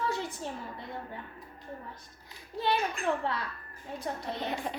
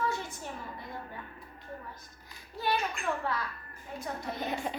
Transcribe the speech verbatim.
Tworzyć nie mogę, dobra. To właśnie. Nie no, krowa. No i co to jest?